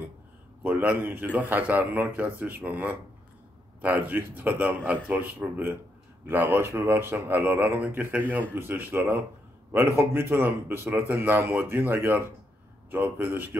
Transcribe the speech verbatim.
کلا این چیزا خطرناک هستش و من ترجیح دادم عطاش رو به رقاش ببخشم، علیرغم اینکه خیلی هم دوستش دارم، ولی خب میتونم به صورت نمادین اگر جواب پزشکی